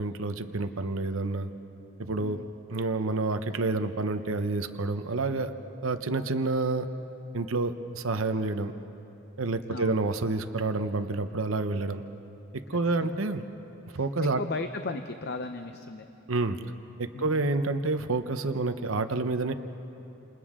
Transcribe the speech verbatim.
ఇంట్లో చెప్పిన పనులు ఏదన్నా ఇప్పుడు ఆహ్, మన వాకిట్లో ఏదైనా పనుంటే అది జేసుకోవడం. అలాగా ఆహ్, చిన్న చిన్న ఇంట్లో సహాయం జేయడం. లేకపోతే అవును. ఏదైనా వస్తువు తీసుకురావడానికి పంపినప్పుడు అలాగ వెళ్ళడం. ఎక్కువగా అంటే ఫోకస్ ఎక్కువ ఆట్ బయట పనికి ప్రాధాన్యం ఇస్తుండే. హ్మ్. ఎక్కువగా ఏంటంటే ఫోకస్ మనకి ఆటల మీదనే